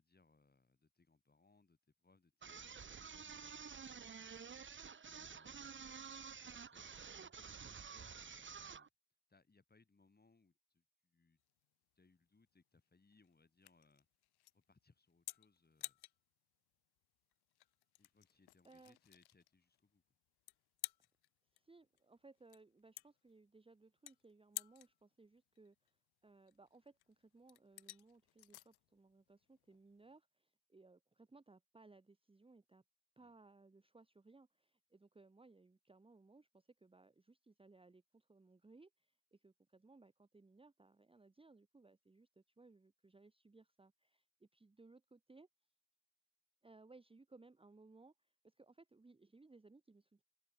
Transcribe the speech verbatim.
dire euh, de tes grands-parents, de tes profs, de tes... Il n'y a pas eu de moment où tu, tu as eu le doute et que tu as failli, on va dire, euh, repartir sur autre chose. Euh, une fois que tu y étais engagé, euh... tu as été jusqu'au bout, quoi. Si, en fait, euh, bah, je pense qu'il y a eu déjà deux trucs. Il y a eu un moment où je pensais juste que, euh, bah, en fait, concrètement, euh, le moment où tu fais des choix pour ton orientation, t'es mineur et euh, concrètement, t'as pas la décision et t'as pas le choix sur rien. Et donc, euh, moi, il y a eu clairement un moment où je pensais que, bah, juste, il fallait aller contre mon gré et que concrètement, bah, quand t'es mineur, t'as rien à dire. Du coup, bah, c'est juste, tu vois, je- que j'allais subir ça. Et puis, de l'autre côté, euh, ouais, j'ai eu quand même un moment, parce que, en fait, oui, j'ai eu des amis qui me soutiennent